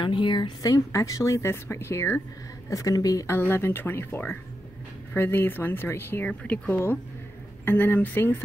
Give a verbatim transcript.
down here. Same, actually this right here is going to be eleven twenty-four for these ones right here. Pretty cool. And then I'm seeing some